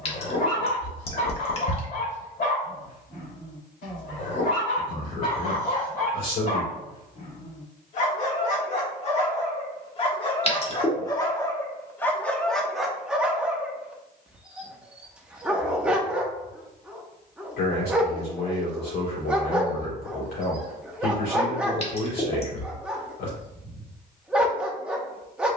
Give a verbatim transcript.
That's so good. Experiencing his way of the sociable landlord of the hotel, he proceeded to the police station. A